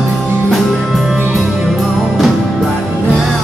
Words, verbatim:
(no speech)